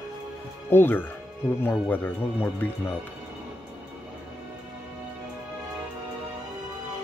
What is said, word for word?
older, a little bit more weathered, a little more beaten up.